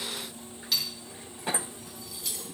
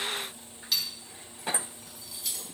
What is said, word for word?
(no speech)